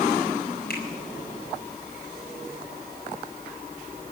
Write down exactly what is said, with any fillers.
(no speech)